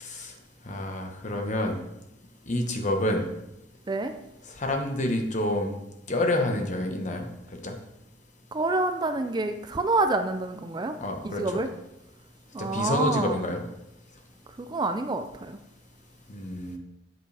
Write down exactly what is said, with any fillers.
아, 그러면 이 직업은 네? 사람들이 좀 껴려하는 경향이 있나요? 살짝? 꺼려한다는 게 선호하지 않는다는 건가요? 어, 이 그렇죠. 직업을? 진짜 아, 비선호 직업인가요? 그건 아닌 것 같아요. 음,